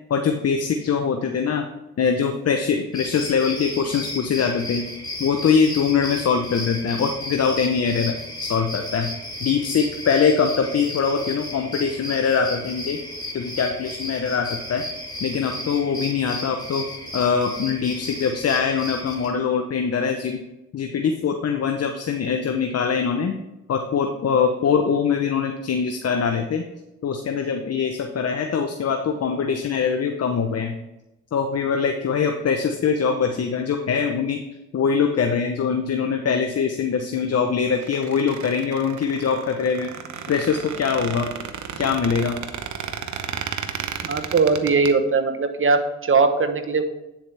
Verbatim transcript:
और जो बेसिक जो होते थे ना, जो प्रेशस लेवल के क्वेश्चंस पूछे जाते थे, वो तो ये दो मिनट में सॉल्व कर देते हैं और विदाउट एनी एरर सॉल्व करता है। डीप सीक पहले कब तब भी थोड़ा बहुत यू नो कॉम्पिटिशन में एरर आ सकते हैं इनके, क्योंकि कैलकुलेशन में एरर आ सकता है, लेकिन अब तो वो भी नहीं आता। अब तो डीप सीक जब से आया, इन्होंने अपना मॉडल और ट्रेन करा है। जी G P T four point one जब से जब निकाला इन्होंने, और फोर फोर ओ में भी इन्होंने चेंजेस कर डाले थे, तो उसके अंदर जब ये सब करा है, तो उसके बाद तो कंपटीशन एरर भी कम हो गए हैं। तो वी वर लाइक भाई अब फ्रेशर्स के लिए जॉब बचेगा, जो है उन्हीं वही लोग कर रहे हैं, जो जिन्होंने पहले से इस इंडस्ट्री में जॉब ले रखी है वही लोग करेंगे, और उनकी भी जॉब खतरे में। फ्रेशर्स को क्या होगा, क्या मिलेगा? हाँ, तो अब यही होता है, मतलब कि आप जॉब करने के लिए